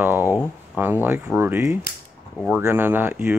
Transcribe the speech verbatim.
So, unlike Rudy, we're gonna not use